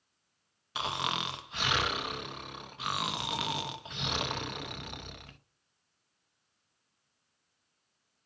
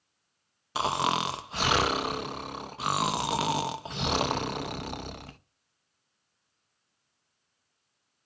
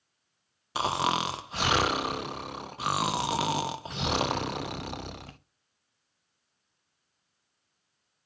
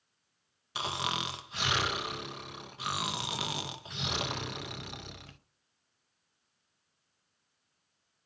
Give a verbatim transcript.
(no speech)